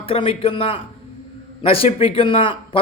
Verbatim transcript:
ആക്രമിക്കുന്ന, നശിപ്പിക്കുന്ന